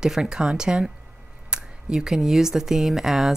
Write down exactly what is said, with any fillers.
different content. You can use the theme as